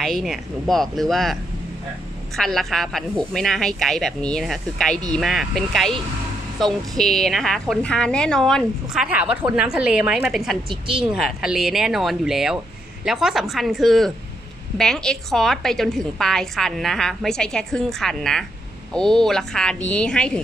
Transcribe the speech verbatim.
ไกด์เนี่ยหนูบอกเลยว่าคันราคาพันหกไม่น่าให้ไกด์แบบนี้นะคะคือไกด์ดีมากเป็นไกด์ทรงเคนะคะทนทานแน่นอนลูกค้าถามว่าทนน้ำทะเลไหมมันเป็นคันจิกกิ้งค่ะทะเลแน่นอนอยู่แล้วแล้วข้อสำคัญคือแบงค์เอ็กคอร์สไปจนถึงปลายคันนะคะไม่ใช่แค่ครึ่งคันนะโอ้ราคานี้ให้ถึง